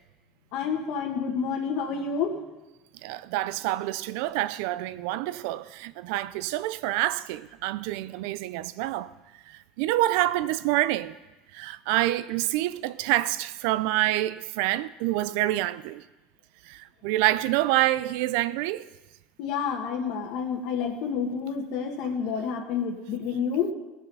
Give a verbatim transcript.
I'm fine. Good morning. How are you? Yeah, that is fabulous to know that you are doing wonderful. And thank you so much for asking. I'm doing amazing as well. You know what happened this morning? I received a text from my friend who was very angry. Would you like to know why he is angry? Yeah, I'm. Uh, I'm. I like to know who is this and what happened with, between you.